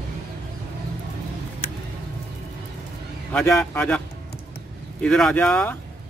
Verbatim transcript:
आजा आजा इधर आजा।